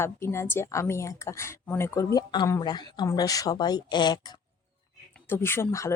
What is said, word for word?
ভাববি না যে আমি একা, মনে করবি আমরা আমরা সবাই এক। তো ভীষণ ভালো